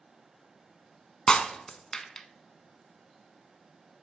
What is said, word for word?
(no speech)